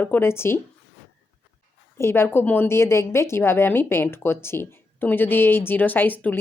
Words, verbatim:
করেছি। এইবার খুব মন দিয়ে দেখবে কিভাবে আমি পেন্ট করছি। তুমি যদি এই জিরো সাইজ তুলি